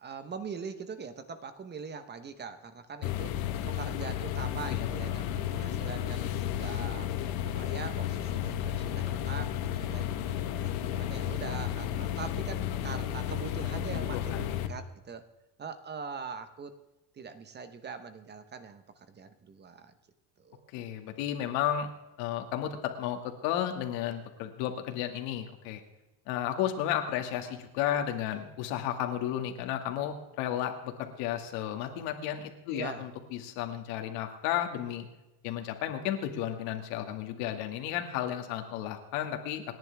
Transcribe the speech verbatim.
Eee, memilih gitu ya tetap aku milih yang pagi, Kak, karena kan itu pekerjaan utama gitu ya, dan penghasilan dari juga apa ya, posisinya juga sudah enak gitu dan lingkungannya udah tapi kan karena kebutuhannya yang makin meningkat gitu heeh, aku tidak bisa juga meninggalkan yang pekerjaan kedua gitu. Oke, berarti memang, eee, kamu tetap mau kekeh dengan peker dua pekerjaan ini, oke. Nah, aku sebelumnya apresiasi juga dengan usaha kamu dulu nih, karena kamu rela bekerja semati-matian itu ya, Iya, untuk bisa mencari nafkah demi ya mencapai mungkin tujuan finansial kamu juga, dan ini kan hal yang sangat melelahkan, tapi aku